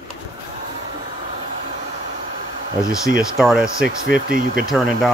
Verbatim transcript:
As you see, it start at six fifty. You can turn it down